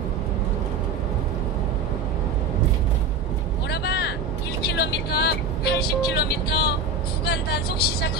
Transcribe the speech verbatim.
오라방 일 킬로미터 앞 팔십 킬로미터 구간 단속 시작.